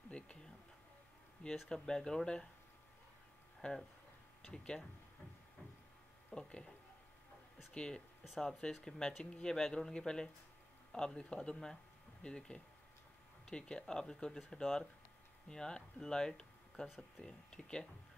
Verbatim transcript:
देखिए आप, ये इसका बैकग्राउंड है हैव, ठीक है ओके। इसके हिसाब से इसकी मैचिंग की है बैकग्राउंड की, पहले आप दिखा दूँ मैं, ये देखिए ठीक है। आप इसको जैसे डार्क या लाइट कर सकते हैं, ठीक है।